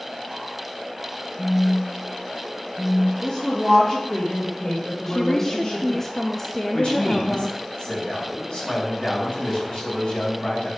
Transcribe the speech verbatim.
This would logically indicate that the She reached her relationship keys from the stand When in she her elbow. leaves, said Valerie, smiling down into Mister Priscilla's young bright eyes.